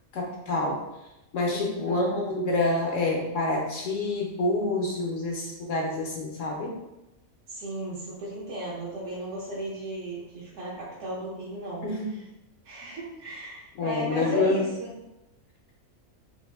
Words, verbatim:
capital. Mas, tipo, Angra, é, Paraty, Búzios, esses lugares assim, sabe? Sim, super entendo. Eu também não gostaria de, de ficar na capital do Rio, não. É, É, mas é isso.